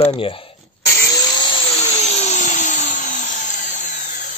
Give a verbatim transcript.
bei mir.